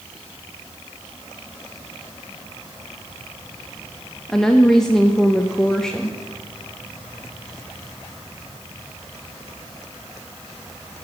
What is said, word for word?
An unreasoning form of coercion.